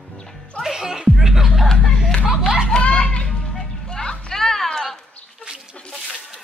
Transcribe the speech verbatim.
Oh yeah, bro. What?